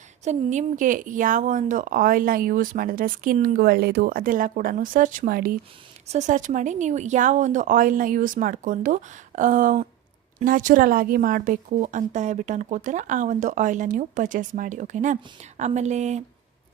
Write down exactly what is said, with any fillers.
So ನಿಮಗೆ ಯಾವ ಒಂದು ಆಯಿಲ್ನ ಯೂಸ್ ಮಾಡಿದ್ರೆ ಸ್ಕಿನ್ಗೆ ಒಳ್ಳೆಯದು ಅದೆಲ್ಲ ಕೂಡ ಸರ್ಚ್ ಮಾಡಿ. ಸೊ ಸರ್ಚ್ ಮಾಡಿ ನೀವು ಯಾವ ಒಂದು ಆಯಿಲ್ನ ಯೂಸ್ ಮಾಡಿಕೊಂಡು ನ್ಯಾಚುರಲ್ ಆಗಿ ಮಾಡಬೇಕು ಅಂತ ಹೇಳ್ಬಿಟ್ಟು ಅನ್ಕೋತೀರ ಆ ಒಂದು ಆಯಿಲನ್ನು ನೀವು ಪರ್ಚೇಸ್ ಮಾಡಿ. ಓಕೆನಾ. ಆಮೇಲೆ